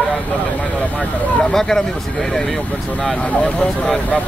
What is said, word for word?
La máscara mismo, si quieres. El mío personal, el mío personal.